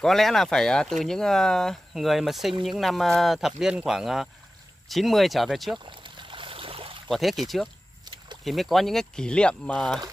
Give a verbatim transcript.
Có lẽ là phải từ những người mà sinh những năm thập niên khoảng chín mươi trở về trước, của thế kỷ trước, thì mới có những cái kỷ niệm mà